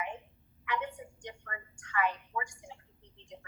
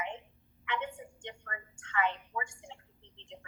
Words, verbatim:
right? And it's a different type. We're just in a completely different